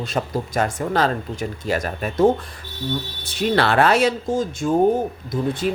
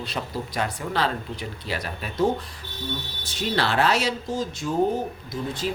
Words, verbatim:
शब्दोपचार से और नारायण पूजन किया जाता है। तो श्री नारायण को जो धुनुची